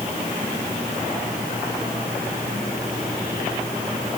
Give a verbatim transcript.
(no speech)